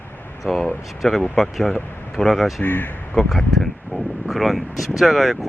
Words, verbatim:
십자가에 못 박혀 돌아가신 것 같은 뭐 그런 십자가의